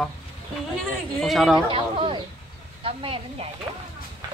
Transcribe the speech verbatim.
Không sao đâu. Cảm ơn anh vậy.